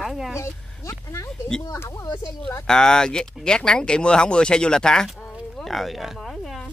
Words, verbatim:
ra. Ghét nắng kỵ mưa không ưa xe du lịch. À, ghét, ghét nắng kỵ mưa không ưa xe du lịch hả? Ừ, trời ơi.